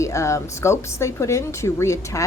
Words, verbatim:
um, scopes they put in to reattach